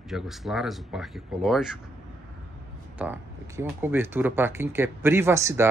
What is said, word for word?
de Águas Claras, o Parque Ecológico. Tá, aqui uma cobertura para quem quer privacidade.